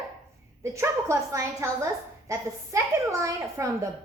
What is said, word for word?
The treble clef sign tells us that the second line from the